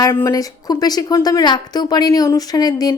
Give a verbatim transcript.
আর মানে খুব বেশিক্ষণ তো আমি রাখতেও পারিনি অনুষ্ঠানের দিন,